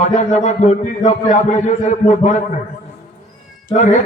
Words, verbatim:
माझ्या जगात दोन तीन शब्द आपले जे पोट भरत नाही तर हे